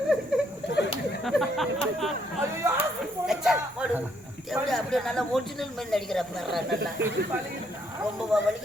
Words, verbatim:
அப்படியே நல்லா ஒரிஜினல் மாதிரி நடிக்கிற நல்லா ரொம்ப வலி